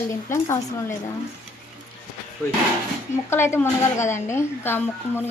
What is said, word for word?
దీంట్లో అవసరం లేదా ముక్కలు అయితే మునగాలి కదండి, ముక్క మునిగి